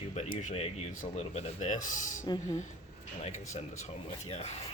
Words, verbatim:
But usually I use a little bit of this, mm-hmm. and I can send this home with you.